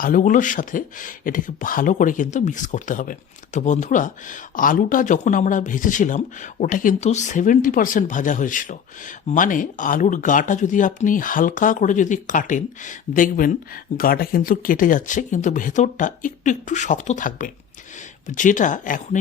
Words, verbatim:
আলুগুলোর সাথে এটাকে ভালো করে কিন্তু মিক্স করতে হবে। তো বন্ধুরা, আলুটা যখন আমরা ভেজেছিলাম ওটা কিন্তু সেভেন্টি পারসেন্ট ভাজা হয়েছিল, মানে আলুর গাটা যদি আপনি হালকা করে যদি কাটেন দেখবেন গাটা কিন্তু কেটে যাচ্ছে, কিন্তু ভেতরটা একটু একটু শক্ত থাকবে, যেটা এখন